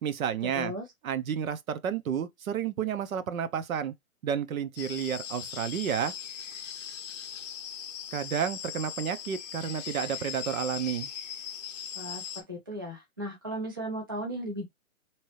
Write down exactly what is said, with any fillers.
Misalnya, Terus? anjing ras tertentu sering punya masalah pernapasan, dan kelinci liar Australia kadang terkena penyakit karena tidak ada predator alami. Wah, seperti itu ya. Nah, kalau misalnya mau tahu nih lebih